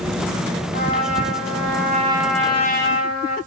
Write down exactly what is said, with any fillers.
(no speech)